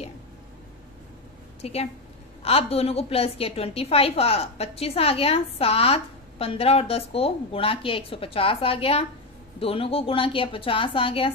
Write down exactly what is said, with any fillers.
ठीक है। आप दोनों को प्लस किया ट्वेंटी फाइव पच्चीस आ गया, सात पंद्रह और दस को गुणा किया एक सौ पचास आ गया, दोनों को गुणा किया पचास आ गया,